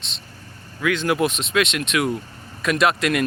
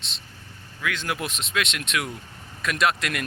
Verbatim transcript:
reasonable suspicion to conduct an